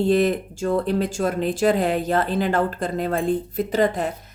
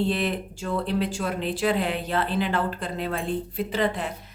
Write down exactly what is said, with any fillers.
ये जो immature nature है या इन एंड आउट करने वाली फितरत है